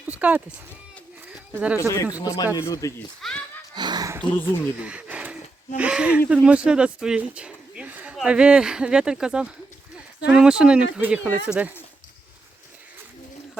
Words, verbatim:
спускатись. Зараз вже будемо спускатись. Нормальні люди їсть. То розумні люди. На машині тут машина стоїть. А Віталь казав, що ми машиною не поїхали сюди.